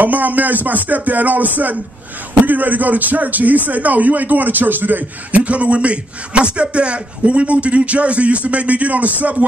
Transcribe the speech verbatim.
My mom marries my stepdad, and all of a sudden, we get ready to go to church, and he said, no, you ain't going to church today. You coming with me. My stepdad, when we moved to New Jersey, used to make me get on the subway.